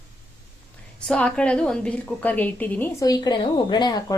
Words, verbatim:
So ಆ ಕಡೆ ಅದು ಒಂದು ಬಿಸಿಲ್ ಕುಕ್ಕರ್ಗೆ ಇಟ್ಟಿದ್ದೀನಿ. ಸೊ ಈ ಕಡೆ ನಾವು ಒಗ್ಗರಣೆ ಹಾಕೊಳ್ಳೋಣ.